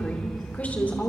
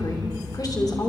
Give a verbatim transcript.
Christians